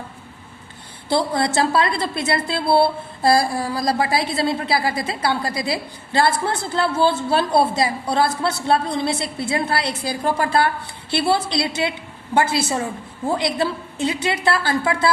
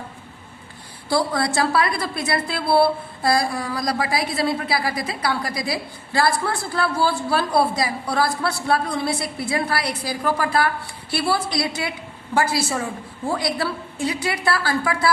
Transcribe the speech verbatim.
तो चंपारण के जो पीजेंट्स थे वो मतलब बटाई की जमीन पर क्या करते थे, काम करते थे। Rajkumar Shukla was one of them, और राजकुमार शुक्ला भी उनमें से एक पीजेंट था, एक शेयरक्रॉपर था। ही वॉज इलिटरेट बट रिसोल्यूट, वो एकदम इलिटरेट था, अनपढ़ था,